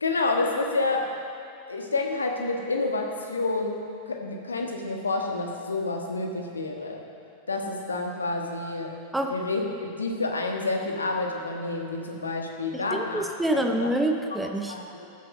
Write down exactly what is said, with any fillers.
Genau, das ist ja ich denke halt, mit Innovation kö w könnte ich mir vorstellen, dass so was möglich wäre. Dass es dann quasi Auf Geräte gibt, die für einen sehr viel Arbeit übernehmen, wie zum Beispiel Ich denke, das wäre Datenabgleich von möglich. Daten.